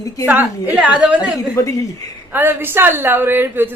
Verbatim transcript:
இல்ல அத வந்து அத விஷால் அவர் எழுப்பி வச்சு